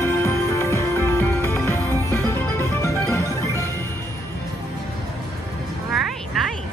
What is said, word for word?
All right, nice.